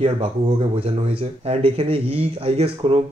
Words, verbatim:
আর বাকুগোকে বোঝানো হয়েছে। অ্যান্ড এখানে হি আই গেস কোনো